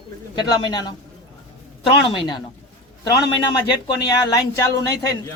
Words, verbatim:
કેટલા મહિનાનો? ત્રણ મહિનાનો. ત્રણ મહિનામાં જેટકોની આ લાઈન ચાલુ નહીં થાય